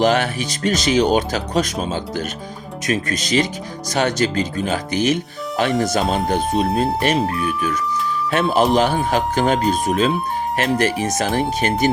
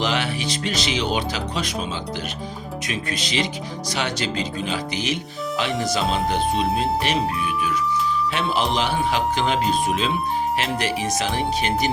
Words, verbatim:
Allah'a hiçbir şeyi ortak koşmamaktır. Çünkü şirk sadece bir günah değil, aynı zamanda zulmün en büyüğüdür. Hem Allah'ın hakkına bir zulüm, hem de insanın kendi